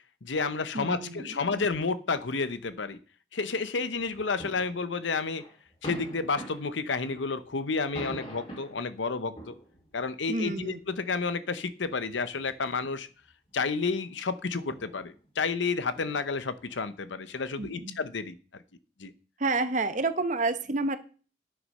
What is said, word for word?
যে আমরা হুম, সমাজকে হুম। সমাজের মোড়টা ঘুরিয়ে দিতে পারি। সে সে সেই জিনিসগুলো আসলে আমি বলব যে আমি সেদিক দিয়ে বাস্তবমুখী কাহিনীগুলোর খুবই আমি অনেক ভক্ত, অনেক বড় ভক্ত। কারণ এই, এই হুম। জিনিসগুলো থেকে আমি অনেকটা শিখতে পারি যে আসলে একটা মানুষ চাইলেই সবকিছু করতে পারে। চাইলেই হাতের নাগালে সবকিছু আনতে পারে। সেটা শুধু হুম। ইচ্ছার দেরি আরকি। জি। হ্যাঁ, হ্যাঁ। এরকম আ সিনেমা